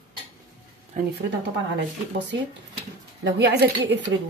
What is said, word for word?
هنفردها طبعا على دقيق بسيط، لو هي عايزه دقيق افرده